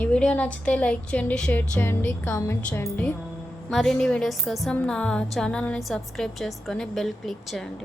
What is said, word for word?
ఈ వీడియో నచ్చితే లైక్ చేయండి, షేర్ చేయండి, కామెంట్ చేయండి. మరిన్ని వీడియోస్ కోసం నా ఛానల్ని సబ్స్క్రైబ్ చేసుకొని బెల్ క్లిక్ చేయండి.